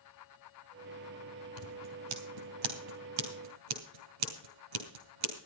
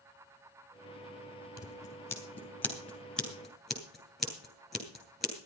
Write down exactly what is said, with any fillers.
(no speech)